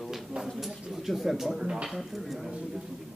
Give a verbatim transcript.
Just that button.